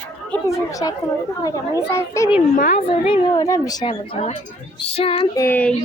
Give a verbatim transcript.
Hepinize bir şey hakkında bakacağım. Bugün size bir mağazada bir oradan bir şeyler bakacağım. Şu an e,